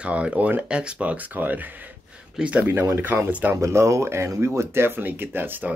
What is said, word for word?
card or an Xbox card? Please let me know in the comments down below, and we will definitely get that started.